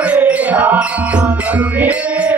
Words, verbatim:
(no speech)